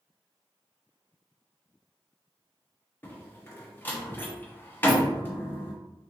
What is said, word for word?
(no speech)